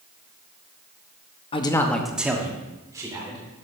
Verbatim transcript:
I did not like to tell you, she added.